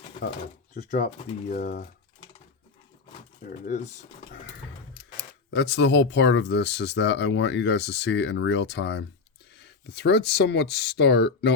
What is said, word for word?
Uh-oh, just dropped the, uh, there it is. That's the whole part of this, is that I want you guys to see it in real time. The threads somewhat start, no,